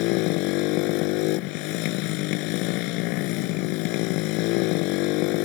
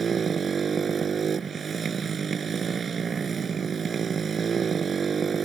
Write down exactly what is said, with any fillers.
(no speech)